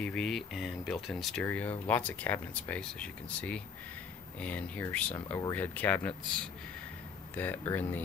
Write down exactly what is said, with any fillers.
T V and built-in stereo, lots of cabinet space as you can see, and here's some overhead cabinets that are in the